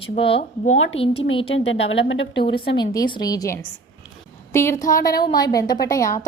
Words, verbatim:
what intimated the development of tourism in these regions? തീർത്ഥാടനവുമായി ബന്ധപ്പെട്ട യാത്ര